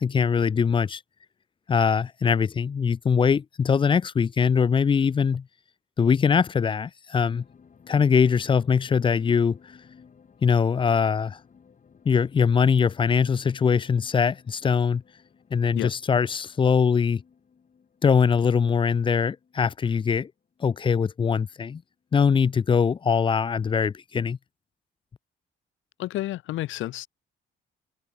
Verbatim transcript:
They can't really do much uh, and everything. You can wait until the next weekend or maybe even the weekend after that. Um, kind of gauge yourself, make sure that you, you know, uh, your your money, your financial situation set in stone, and then Yep. just start slowly throwing a little more in there after you get okay with one thing. No need to go all out at the very beginning. Okay, yeah, that makes sense.